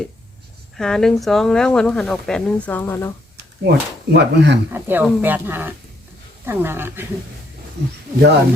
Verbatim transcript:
หาหนึ่งสองแล้วงวดมันหันออกแปดหนึ่งสองแล้วเนาะงวดงวดมันหันเที่ยวแปดหาทั้งหน้าเดี๋ยว